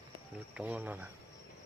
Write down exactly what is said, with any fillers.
nước trống nó nè.